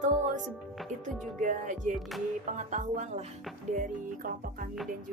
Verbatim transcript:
itu itu juga jadi pengetahuan lah dari kelompok kami dan juga